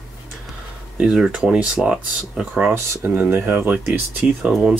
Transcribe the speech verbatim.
These are twenty slots across, and then they have like these teeth on one